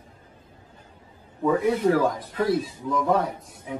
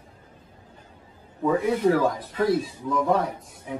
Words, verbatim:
were Israelites, priests, Levites, and